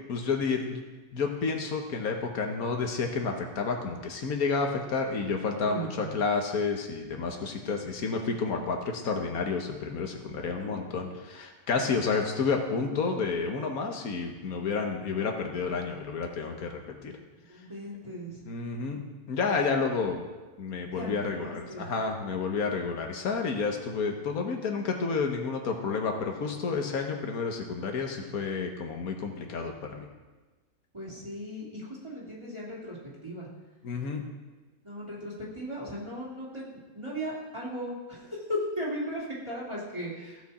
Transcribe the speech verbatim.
pues yo, di- yo pienso que en la época no decía que me afectaba, como que sí me llegaba a afectar y yo faltaba mucho a clases y demás cositas y sí me fui como a cuatro extraordinarios en primero y secundaria un montón. Casi, o sea, estuve a punto de uno más y me hubieran, y hubiera perdido el año y lo hubiera tenido que repetir. No inventes. Ujú. Ya, ya luego me Ya volví a regularizar. arreglaste. Ajá, me volví a regularizar y ya estuve todo bien, ya nunca tuve ningún otro problema, pero justo ese año, primero de secundaria, sí fue como muy complicado para mí. Pues sí, y justo lo entiendes ya en retrospectiva. Ujú. No, en retrospectiva, o sea, no, no te, no había algo que a mí me afectara más que